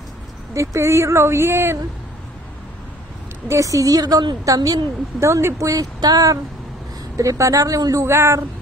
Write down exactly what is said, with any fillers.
despedirlo bien, decidir dónde, también dónde puede estar, prepararle un lugar.